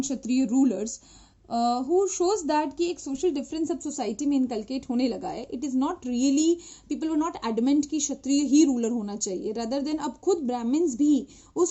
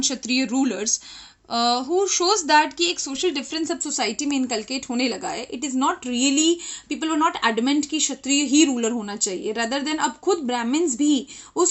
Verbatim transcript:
Kshatriya rulers who shows that कि एक social difference अब society में inculcate होने लगा है. It is not really, people were not adamant कि क्षत्रिय ही ruler होना चाहिए, rather than अब खुद ब्राह्मण्स भी उस